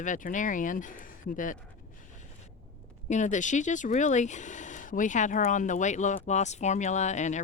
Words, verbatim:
the veterinarian, that, you know, that she just really, we had her on the weight loss formula and everything.